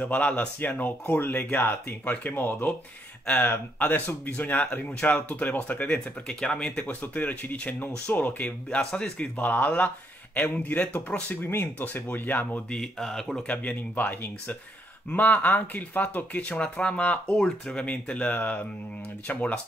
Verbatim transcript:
Valhalla siano collegati in qualche modo. Uh, adesso bisogna rinunciare a tutte le vostre credenze, perché chiaramente questo trailer ci dice non solo che Assassin's Creed Valhalla è un diretto proseguimento, se vogliamo, di uh, quello che avviene in Vikings, ma anche il fatto che c'è una trama oltre ovviamente il, diciamo, la,